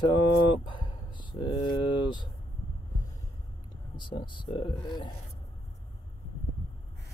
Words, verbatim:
top says, what's that say?